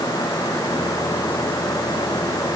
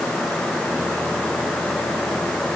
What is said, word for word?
(no speech)